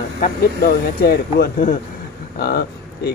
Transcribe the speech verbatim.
cắt đứt đôi nó chê được luôn. Đó.